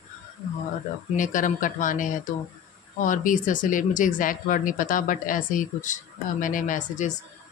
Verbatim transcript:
और अपने कर्म कटवाने हैं तो और भी इस तरह से ले मुझे एग्जैक्ट वर्ड नहीं पता बट ऐसे ही कुछ आ, मैंने मैसेजेस